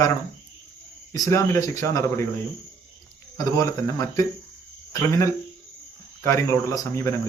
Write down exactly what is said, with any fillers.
കാരണം ഇസ്ലാമിലെ ശിക്ഷാ നടപടികളെയും അതുപോലെ തന്നെ മറ്റ് ക്രിമിനൽ കാര്യങ്ങളോടുള്ള സമീപനങ്ങൾ